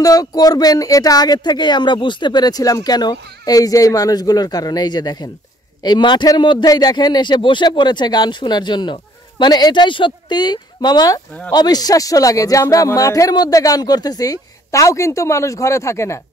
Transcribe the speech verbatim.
করবেন এটা আগে থেকেই আমরা বুঝতে পেরেছিলাম। কেন? এই যে এই মানুষগুলোর কারণে। এই যে দেখেন, এই মাঠের মধ্যেই দেখেন এসে বসে পড়েছে গান শোনার জন্য। মানে এটাই সত্যি মামা অবিশ্বাস্য লাগে যে আমরা মাঠের মধ্যে গান করতেছি, তাও কিন্তু মানুষ ঘরে থাকে না।